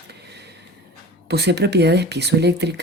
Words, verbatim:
Posee propiedades piezoeléctricas